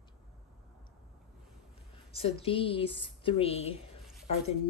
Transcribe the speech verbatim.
So these three are the